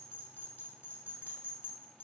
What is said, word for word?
(no speech)